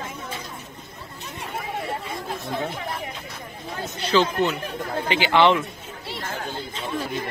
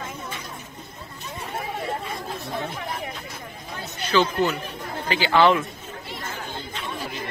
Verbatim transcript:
শকুন, এটা কি আউল?